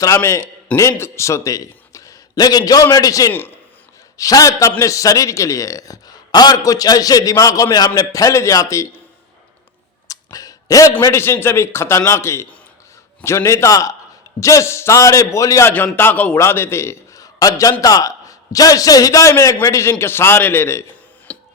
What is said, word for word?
तरह में नींद सोते, लेकिन जो मेडिसिन शायद अपने शरीर के लिए और कुछ ऐसे दिमागों में हमने फैल जाती, एक मेडिसिन से भी खतरनाक है जो नेता जिस सारे बोलिया जनता को उड़ा देते और जनता जैसे हृदय में एक मेडिसिन के सहारे ले रहे।